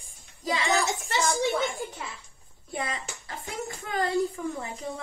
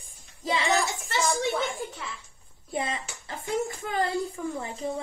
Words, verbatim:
Yeah, especially with the cat. Yeah, I think we're only from Lego.